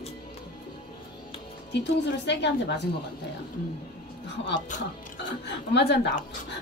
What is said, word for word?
뒤통수를 세게 한 대 맞은 것 같아요. 음. 아파. 맞았는데 아파.